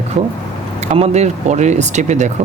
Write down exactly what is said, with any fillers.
দেখো আমাদের পরের স্টেপে দেখো